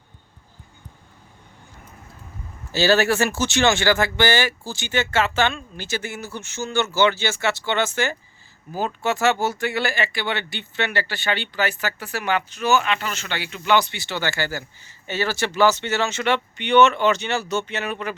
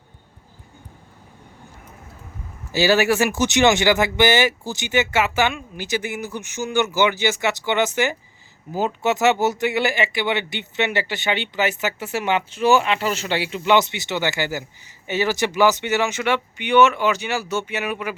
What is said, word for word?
এটা দেখতেছেন কুচির অংশ, এটা থাকবে কুচিতে কাতান, নিচের দিকে কিন্তু খুব সুন্দর গর্জিয়াস কাজ করা আছে। মোট কথা বলতে গেলে একেবারে ডিফারেন্ট একটা শাড়ি। প্রাইস থাকতেছে মাত্র আঠারোশো টাকা। একটু ব্লাউজ পিসটাও দেখায় দেন। এই যে হচ্ছে ব্লাউজ পিসের অংশটা, পিওর অরিজিনাল দোপিয়ানের উপরে